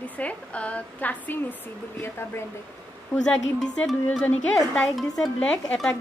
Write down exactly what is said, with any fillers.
দিছে ক্লাসি মিছি বুলি এটা ব্র্যান্ডে পূজা গিফট দিছে দুয়োজনীকে তাইক দিছে ব্ল্যাক এটা